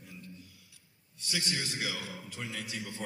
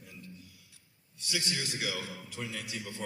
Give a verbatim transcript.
And six years ago, in twenty nineteen, before